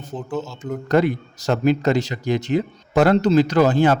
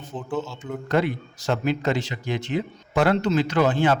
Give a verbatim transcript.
Photo upload કરી submit કરી શકીએ છીએ. પરંતુ મિત્રો અહીં